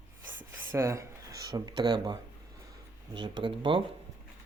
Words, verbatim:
Все, що треба, вже придбав.